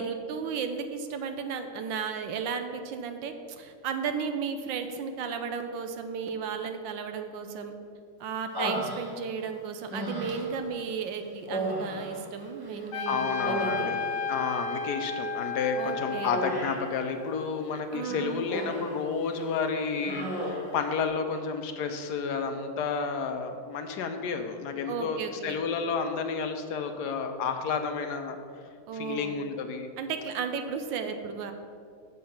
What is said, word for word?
ఋతువు ఎందుకు ఇష్టమంటే నా నా ఎలా అనిపించిందంటే అందరిని మీ ఫ్రెండ్స్‌ని కలవడం కోసం, మీ వాళ్ళని కలవడం కోసం, ఆహ్, టైమ్ ఆ! స్పెండ్ చేయడం కోసం అది మెయిన్‌గా మీ అంత ఓహ్! ఇష్టం. మెయిన్‌గా అనేది. అవునవునండి. ఆ! అందుకే ఇష్టం. అంటే కొంచెం ఓకే. పాత జ్ఞాపకాలు ఇప్పుడు మనకి సెలవులు హ్మ్. లేనప్పుడు రోజువారీ పనులల్లో కొంచెం స్ట్రెస్ అదంతా మంచిగా అనిపియదు. నాకెందుకో ఓకే. ఓకే. సెలవులలో అందరిని కలిస్తే అదొక ఆహ్లాదమైన ఓహ్! ఫీలింగ్ ఉంటది. అంటే క్ల అంటే ఇప్పుడు సె ఇప్పుడు